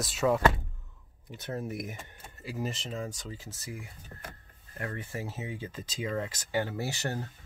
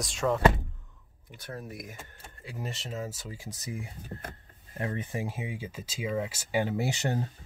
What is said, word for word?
This truck, we'll turn the ignition on so we can see everything here. You get the T R X animation.